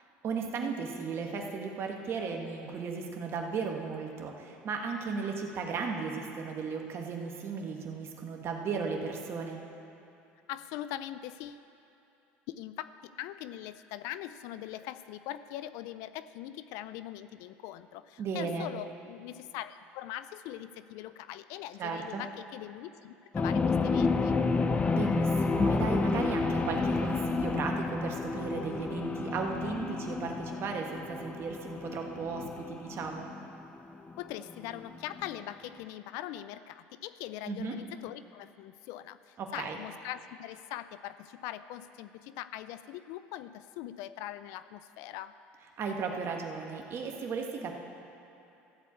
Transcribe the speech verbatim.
Onestamente sì, le feste di quartiere mi incuriosiscono davvero molto, ma anche nelle città grandi esistono delle occasioni simili che uniscono davvero le persone. Assolutamente sì. Infatti anche nelle città grandi ci sono delle feste di quartiere o dei mercatini che creano dei momenti di incontro. È solo Bene, necessario informarsi sulle iniziative locali e leggere le certo. bacheche dei municipi per trovare questi eventi. Benissimo, mi dai magari anche qualche consiglio pratico per scoprire degli eventi autentici e partecipare senza sentirsi un po' troppo ospiti, diciamo? Potresti dare un'occhiata alle bacheche nei bar o nei mercati e chiedere agli Mhm. organizzatori come funziona. Ok, Sai, mostrarsi interessati e partecipare con semplicità ai gesti di gruppo aiuta subito a entrare nell'atmosfera. hai proprio ragione. E se volessi capire